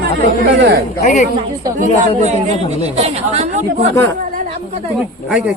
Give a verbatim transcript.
ऐक ऐक तुम्ही आता तुम्ही